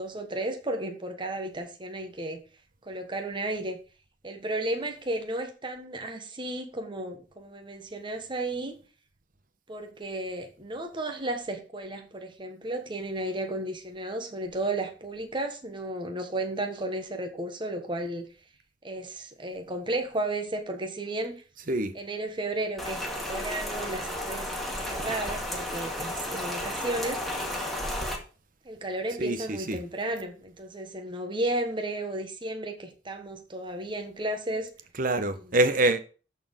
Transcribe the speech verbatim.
dos o tres porque por cada habitación hay que colocar un aire. El problema es que no es tan así como, como me mencionás ahí, porque no todas las escuelas, por ejemplo, tienen aire acondicionado, sobre todo las públicas no, no cuentan con ese recurso, lo cual es eh, complejo a veces, porque si bien sí. enero y febrero, que es el verano, las escuelas están cerradas porque las vacaciones, el calor empieza sí, sí, muy sí. temprano. Entonces en noviembre o diciembre, que estamos todavía en clases... Claro, es... Eh.